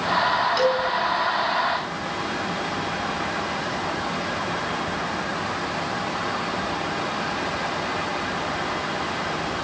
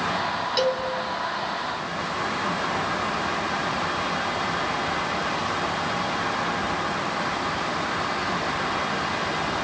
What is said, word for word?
(no speech)